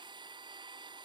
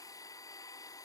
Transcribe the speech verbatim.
(no speech)